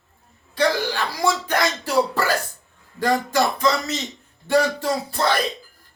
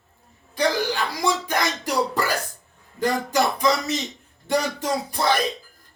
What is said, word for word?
Que la montagne t'oppresse dans ta famille, dans ton foyer.